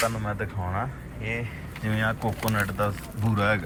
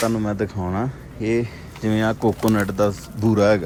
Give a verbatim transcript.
ਤੁਹਾਨੂੰ ਮੈਂ ਦਿਖਾਉਣਾ ਇਹ ਜਿਵੇਂ ਆ ਕੋਕੋਨਟ ਦਾ ਬੂਰਾ ਹੈਗਾ